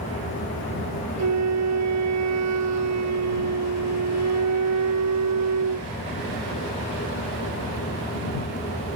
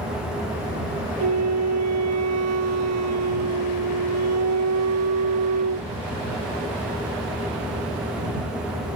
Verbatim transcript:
(no speech)